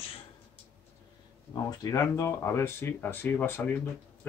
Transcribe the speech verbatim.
Vamos tirando, a ver si así va saliendo